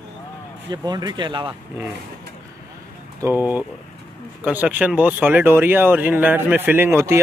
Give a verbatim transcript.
ये बाउंड्री के अलावा। तो कंस्ट्रक्शन बहुत सॉलिड हो रही है और जिन लैंड्स में फिलिंग होती है